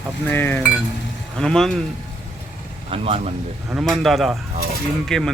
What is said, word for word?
अपने हनुमान हनुमान मंदिर हनुमान दादा इनके